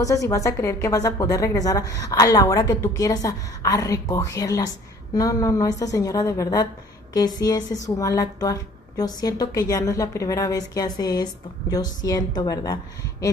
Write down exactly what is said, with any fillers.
cosas y vas a creer que vas a poder regresar a, a la hora que tú quieras a, a recogerlas. No, no, no, esta señora de verdad que sí ese es su mal actuar. Yo siento que ya no es la primera vez que hace esto. Yo siento, ¿verdad?